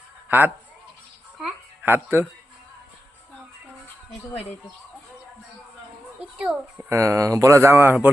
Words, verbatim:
Hat. Hah? Hat tuh. Itu, itu. Itu. Uh, bola sama.